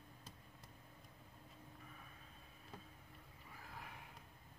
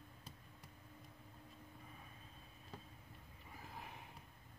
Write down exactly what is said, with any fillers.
(no speech)